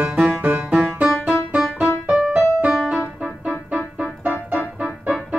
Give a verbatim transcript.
(no speech)